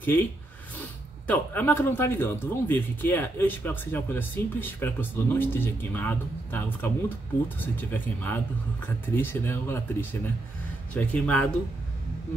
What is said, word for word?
ok? Então, a máquina não tá ligando, vamos ver o que que é. Eu espero que seja uma coisa simples, espero que o processador não esteja queimado, tá? Eu vou ficar muito puto se estiver queimado, vou ficar triste, né? Eu vou ficar triste, né? Se estiver queimado,